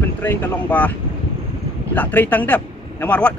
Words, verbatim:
เป็นเตรกระลองบาหลักเตรตั้งเด็บน้ำมันวัด